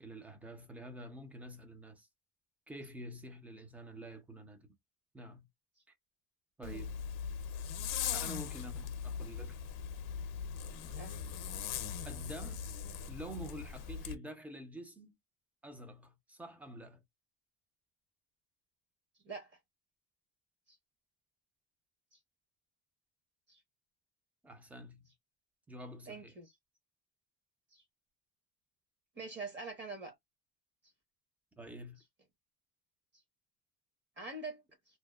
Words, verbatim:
إلى الأهداف. فلهذا ممكن أسأل الناس كيف يصح للإنسان أن لا يكون نادما. نعم. طيب أنا ممكن أقول لك الدم لونه الحقيقي داخل الجسم أزرق، صح أم لا؟ لا. أحسنت، جوابك صحيح. ماشي، هسألك أنا بقى. طيب عندك